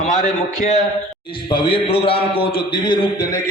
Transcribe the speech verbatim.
हमारे मुख्य इस भव्य प्रोग्राम को जो दिव्य रूप देने के